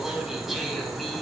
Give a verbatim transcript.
(no speech)